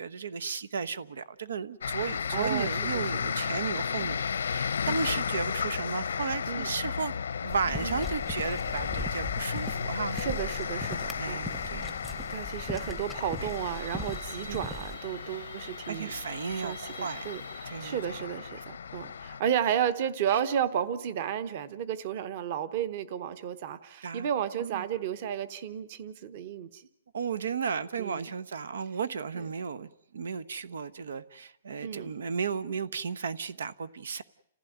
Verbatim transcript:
觉得这个膝盖受不了，这个左左扭哦，是的，右扭，是的。前扭后扭，当时觉不出什么，后来这事后晚上就觉得反正有点不舒服哈。是的是的是的，嗯。哎，对。但其实很多跑动啊，然后急转嗯。啊，都都是而且挺反应要伤膝盖，快，对，是的是的对对对。是的，嗯。而且还要就主要是要保护自己的安全，在那个球场上老被那个网球砸，一被打，网球砸哦。就留下一个青青紫的印记。哦，真的，被网嗯。球砸，啊，我主要是没对。有没有去过这个呃，就嗯。没没有没有频繁去打过比赛。